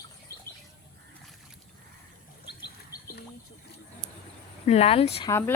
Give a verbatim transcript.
লাল শাপলা